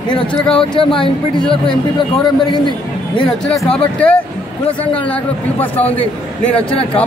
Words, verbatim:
నేను వచ్చిన కాబట్టే మా ఎంపీటీసీలకు ఎంపీలకు గౌరవం పెరిగింది. నేను వచ్చిన కాబట్టే కుల సంఘాల నాయకులు పిలుపొస్తా ఉంది. నేను వచ్చిన